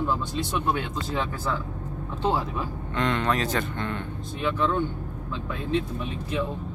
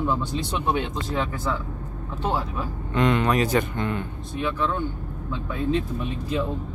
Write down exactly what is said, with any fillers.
ba mas lisod pa ba ito siya kaysa ato, di ba? Mm, mga sir. Mm. Siya karon magpainit, maligya og